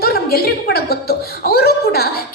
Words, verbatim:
ನಮ್ಗೆಲ್ರಿಗೂ ಕೂಡ ಗೊತ್ತು. ಅವರು ಕೂಡ